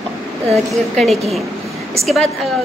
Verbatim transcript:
करने के हैं। इसके बाद